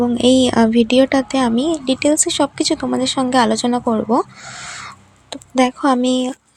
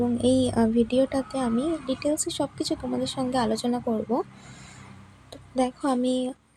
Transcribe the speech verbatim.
এবং এই ভিডিওটাতে আমি ডিটেলসে সব কিছু তোমাদের সঙ্গে আলোচনা করব। তো দেখো আমি